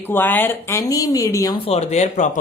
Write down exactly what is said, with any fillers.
require any medium for their propagation.